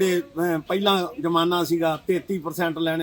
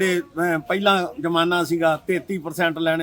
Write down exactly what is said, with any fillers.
ਤੇ ਪਹਿਲਾਂ ਜ਼ਮਾਨਾ ਸੀਗਾ ਤੇਤੀ ਪਰਸੈਂਟ ਲੈਣੇ